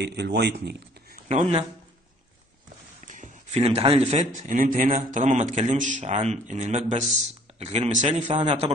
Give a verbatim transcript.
الوايت نيل. احنا قلنا في الامتحان اللي فات ان انت هنا طالما ما تكلمش عن ان المكبس غير مثالي فهنعتبر